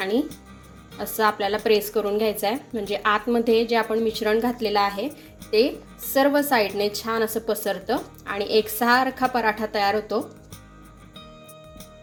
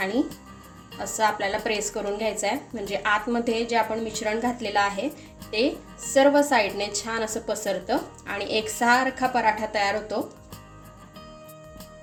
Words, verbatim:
आणि असं आपल्याला प्रेस करून घ्यायचं आहे, म्हणजे आतमध्ये जे आपण मिश्रण घातलेलं आहे ते सर्व साईडने छान असं पसरतं आणि एकसारखा पराठा तयार होतो।